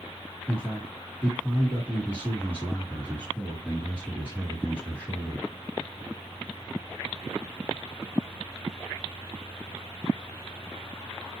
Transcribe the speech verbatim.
In fact, he climbed up into Sylvie's lap as he spoke and rested his head against her shoulder.